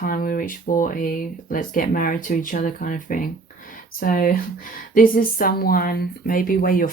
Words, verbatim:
time we reach forty, let's get married to each other kind of thing. So this is someone maybe where you're